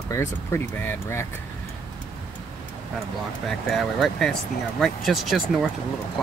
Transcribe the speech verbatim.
There's a pretty bad wreck. Got a block back that way, right past the, uh, right, just just north of the little clock.